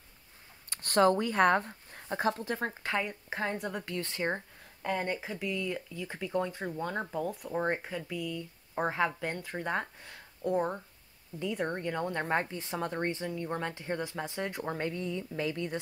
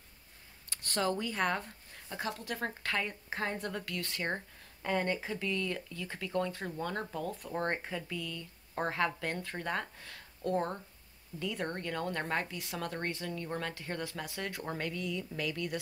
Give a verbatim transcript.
So we have a couple different ty kinds of abuse here, and it could be, you could be going through one or both, or it could be, or have been through that, or neither, you know, and there might be some other reason you were meant to hear this message, or maybe, maybe this